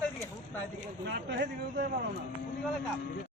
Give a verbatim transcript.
না